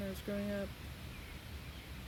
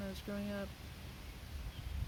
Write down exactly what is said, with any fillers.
when I was growing up.